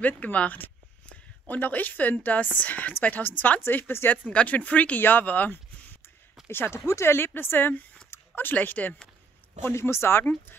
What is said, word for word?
mitgemacht. Und auch ich finde, dass zwanzig zwanzig bis jetzt ein ganz schön freaky Jahr war. Ich hatte gute Erlebnisse und schlechte. Und ich muss sagen,